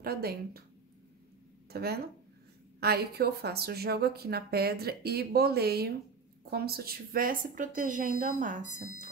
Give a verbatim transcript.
pra dentro, tá vendo? Aí, o que eu faço? Eu jogo aqui na pedra e boleio como se eu estivesse protegendo a massa.